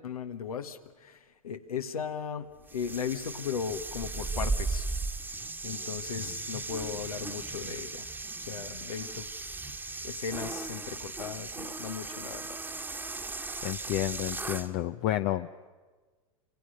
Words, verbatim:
Man in the Wasp. Eh, esa eh, la he visto pero como por partes, entonces no puedo hablar mucho de ella. O sea, he visto escenas entrecortadas, no mucho, la verdad. Entiendo, entiendo. Bueno,